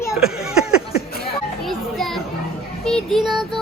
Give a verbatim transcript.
It's the dinosaur.